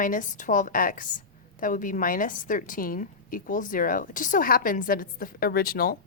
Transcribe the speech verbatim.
minus twelve x, that would be minus thirteen equals zero. It just so happens that it's the original.